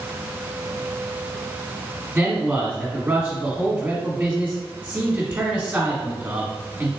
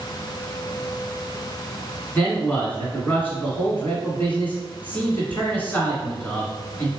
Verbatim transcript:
Then it was that the roughs of the whole dreadful business seemed to turn aside from the dog and